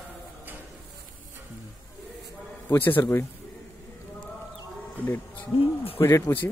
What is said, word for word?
पूछिए सर कोई कोई डेट कोई डेट पूछिए।